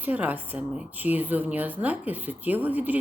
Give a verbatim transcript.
расами, чиї зовні ознаки суттєво відрізняються.